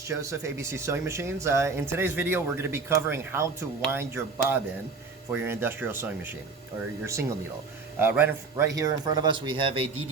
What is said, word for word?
Joseph, A B C Sewing Machines. Uh, in today's video, we're going to be covering how to wind your bobbin for your industrial sewing machine or your single needle. Uh, right, in, right here in front of us, we have a D